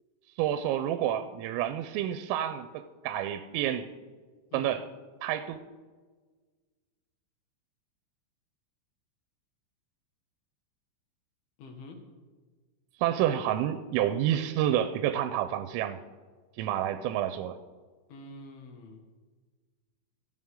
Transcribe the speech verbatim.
说说，如果你人性上的改变，真的态度嗯哼。算是很有意思的一个探讨方向，起码来这么来说了。嗯。